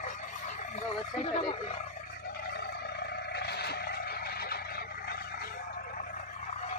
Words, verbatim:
गवत काय करायचं